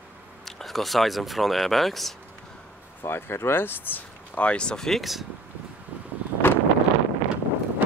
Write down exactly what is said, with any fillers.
It's got sides and front airbags, five headrests, ISOFIX.